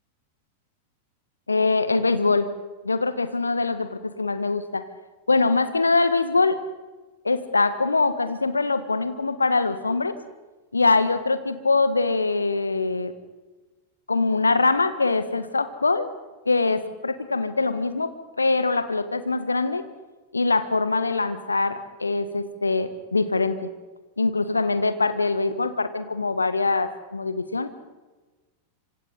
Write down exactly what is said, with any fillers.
Eh, el béisbol, yo creo que es uno de los deportes que más me gusta. Bueno, más que nada el béisbol está como casi siempre lo ponen como para los hombres y hay otro tipo de como una rama que es el softball, que es prácticamente lo mismo, pero la pelota es más grande y la forma de lanzar es este, diferente. Incluso también de parte del béisbol parten como varias como división.